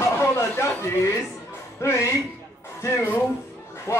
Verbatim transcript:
All the judges, three, two, one.